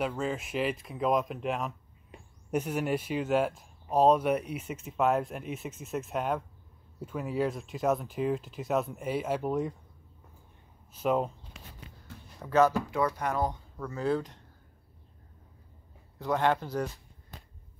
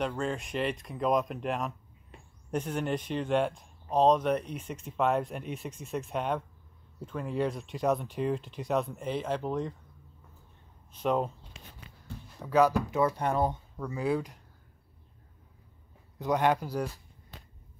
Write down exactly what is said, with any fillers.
the rear shades can go up and down. This is an issue that all the E sixty-fives and E sixty-six have between the years of two thousand two to two thousand eight, I believe. So I've got the door panel removed, because what happens is